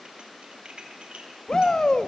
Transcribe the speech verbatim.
Woo!